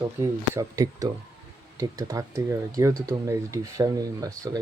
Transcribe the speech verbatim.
তো কি সব ঠিক তো ঠিক তো থাকতেই হবে, যেহেতু তোমরা এইচডি ফ্যামিলি মেম্বার। সো